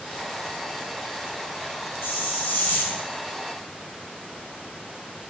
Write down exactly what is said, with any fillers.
(no speech)